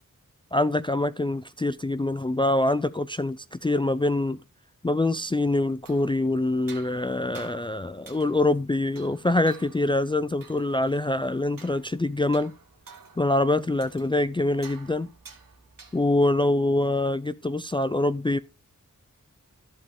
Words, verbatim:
عندك أماكن كتير تجيب منهم بقى، وعندك أوبشنز كتير ما بين ما بين الصيني والكوري وال والأوروبي، وفي حاجات كتيرة زي أنت بتقول عليها الانترا اتش دي الجمل، من العربيات الاعتمادية الجميلة جدا. ولو جيت تبص على الأوروبي،